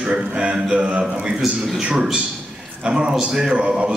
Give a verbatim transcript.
trip, and, uh, and we visited the troops. And when I was there, I was